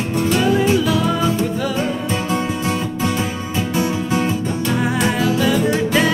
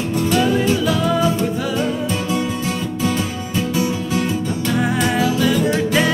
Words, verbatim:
fell in love with her.